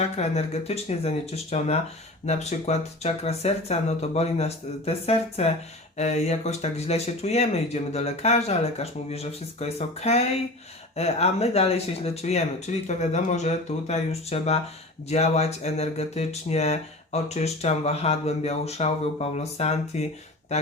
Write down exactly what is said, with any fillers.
czakra energetycznie zanieczyszczona, na przykład czakra serca, no to boli nas te serce, jakoś tak źle się czujemy, idziemy do lekarza, lekarz mówi, że wszystko jest ok, a my dalej się źle czujemy, czyli to wiadomo, że tutaj już trzeba działać energetycznie. Oczyszczam wahadłem Białoszałwią Paulo Santi,